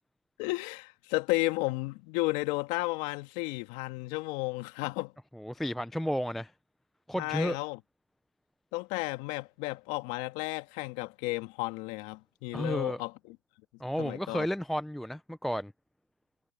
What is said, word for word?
สตรีมผมอยู่ในโดตาประมาณสี่พันชั่วโมงครับ โอ้โหสี่พันชั่วโมงอะนะโคใช่ตรเยอะครับผมตั้งแต่แมปแบบออกมาแรกๆแข่งกับเกมฮอนเลยครับ เอ Hero อ of อ๋อ ผสมัยก่อน มก็เคยเล่นฮอนอยู่นะเมื่อก่อน